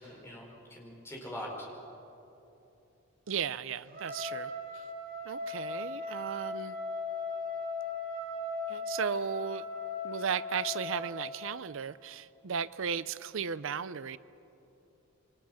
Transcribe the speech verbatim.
you know, can take a lot. Yeah, yeah, that's true. Okay. Um, okay, so with that actually having that calendar, that creates clear boundaries